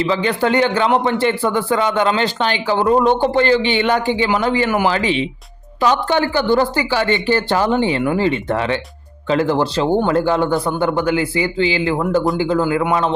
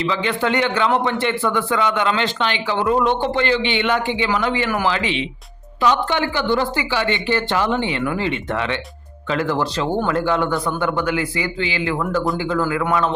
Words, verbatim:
ಈ ಬಗ್ಗೆ ಸ್ಥಳೀಯ ಗ್ರಾಮ ಪಂಚಾಯತ್ ಸದಸ್ಯರಾದ ರಮೇಶ್ ನಾಯ್ಕ್ ಅವರು ಲೋಕೋಪಯೋಗಿ ಇಲಾಖೆಗೆ ಮನವಿಯನ್ನು ಮಾಡಿ ತಾತ್ಕಾಲಿಕ ದುರಸ್ತಿ ಕಾರ್ಯಕ್ಕೆ ಚಾಲನೆಯನ್ನು ನೀಡಿದ್ದಾರೆ. ಕಳೆದ ವರ್ಷವೂ ಮಳೆಗಾಲದ ಸಂದರ್ಭದಲ್ಲಿ ಸೇತುವೆಯಲ್ಲಿ ಹೊಂಡ ಗುಂಡಿಗಳು ನಿರ್ಮಾಣ